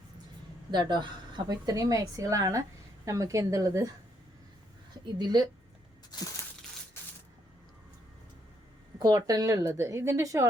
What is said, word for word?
ഇതാട്ടോ. അപ്പോൾ ഇത്രയും മാക്സികളാണ് നമുക്ക് എന്തുള്ളത് ഇതിൽ കോട്ടണിലുള്ളത്. ഇതിൻ്റെ ഷോൾ